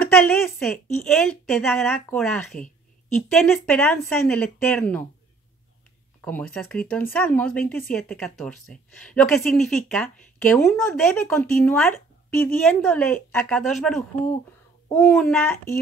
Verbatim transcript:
Fortalece y Él te dará coraje y ten esperanza en el Eterno, como está escrito en Salmos veintisiete, catorce. Lo que significa que uno debe continuar pidiéndole a Kadosh Baruj Hu una y